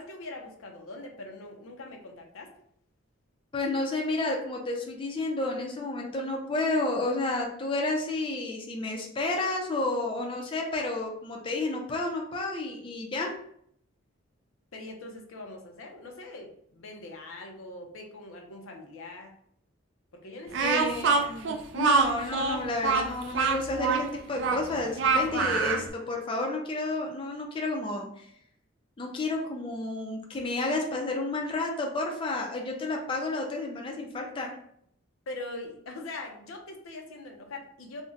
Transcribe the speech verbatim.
Yo hubiera buscado dónde, pero no, nunca me contactaste. Pues no sé, mira, como te estoy diciendo, en este momento no puedo, o sea, tú eras si, si me esperas o, o no sé, pero como te dije, no puedo, no puedo y, y ya. Pero ¿y entonces qué vamos a hacer? No sé, vende algo, ve con algún familiar, porque yo necesito... No, no, la verdad no me gusta hacer ese tipo de cosas. Vete, esto, por favor, no quiero, no, no quiero como, no quiero como que me hagas pasar un mal rato, porfa. Yo te la pago la otra semana sin falta. Pero, o sea, yo te estoy haciendo enojar y yo